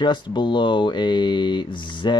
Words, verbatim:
just below a Z